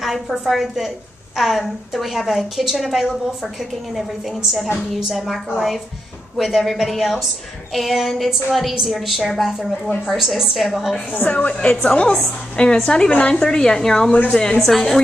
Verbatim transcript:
I prefer that um, that we have a kitchen available for cooking and everything instead of having to use a microwave with everybody else, and it's a lot easier to share a bathroom with one person instead of a whole floor. So it's almost, I mean, it's not even nine thirty yet and you're all moved in, so